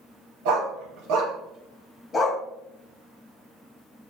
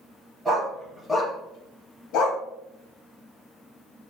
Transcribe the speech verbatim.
(no speech)